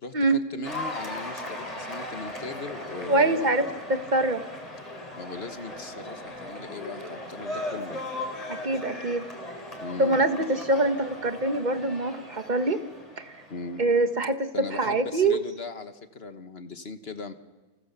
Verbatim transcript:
رُحت إمم. خدت منه أنا ما اشتريت سمعت من تاجر كويس و عرفت تتصرّف. ما هو لازمًا تتصرّفي هتعملي إيه بقى في الطول ده كلّه؟ أكيد، أكيد. إمم. بمناسبة الشغل أنت فكّرتني برضه بموقف حصل لي، إمم. آآ صحيت ده أنا الصبح باحب عادي أسرده ده على فكرة لمهندسين كده